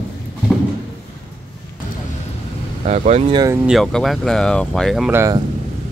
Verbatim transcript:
À, có nhiều các bác là hỏi em là